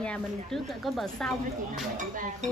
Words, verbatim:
Nhà mình trước có bờ sông thì